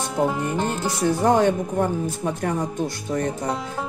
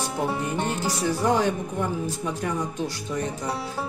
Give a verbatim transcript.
исполнение. И связала я буквально, несмотря на то, что это